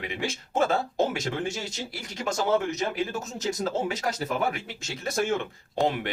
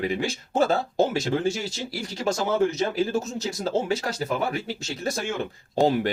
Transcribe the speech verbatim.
verilmiş. Burada on beşe bölüneceği için ilk iki basamağa böleceğim. elli dokuzun içerisinde on beş kaç defa var? Ritmik bir şekilde sayıyorum. on beş